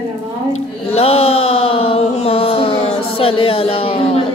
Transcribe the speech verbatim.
अल्लाहुम्मा सल्ली अला